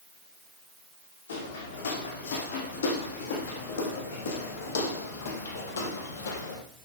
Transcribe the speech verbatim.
(no speech)